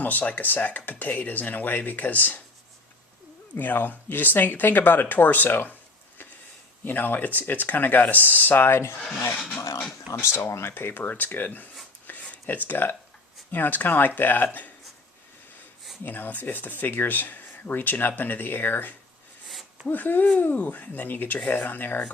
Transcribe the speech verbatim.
almost like a sack of potatoes in a way, because, you know, you just think think about a torso. You know, it's it's kind of got a side. My, my, I'm still on my paper. It's good. It's got, you know, it's kind of like that. You know, if, if the figure's reaching up into the air, woohoo! And then you get your head on there.